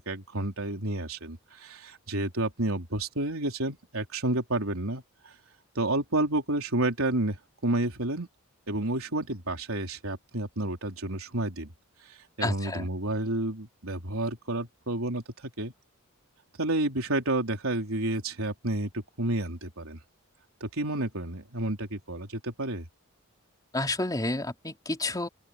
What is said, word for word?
এক ঘন্টায় নিয়ে আসেন। যেহেতু আপনি অভ্যস্ত হয়ে গেছেন, একসঙ্গে পারবেন না। তো অল্প, অল্প করে সময়টা নে কমাইয়ে ফেলেন এবং ওই সময়টি বাসায় এসে আপনি আপনার ওটার জন্য সময় দিন। এবং আচ্ছা। যদি মোবাইল ব্যবহার করার প্রবণতা থাকে, তাহলে এই বিষয়টাও দেখা গিয়েছে আপনি একটু কমিয়ে আনতে পারেন। তো কি মনে করেন এমনটা কি করা যেতে পারে? আসলে আপনি কিছু